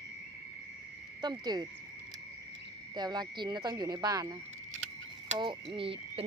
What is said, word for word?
ต้มจืดแต่เวลากินนะต้องอยู่ในบ้านนะเขามีเป็น